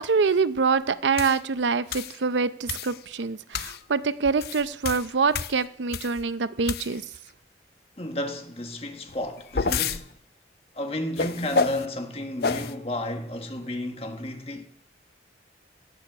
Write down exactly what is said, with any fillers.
The author really brought the era to life with vivid descriptions, but the characters were what kept me turning the pages. Hmm, That's the sweet spot, isn't it? Uh, when you can learn something new while also being completely